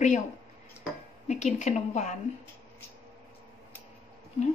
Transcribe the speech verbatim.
เปรี้ยวไม่กินขนมหวาน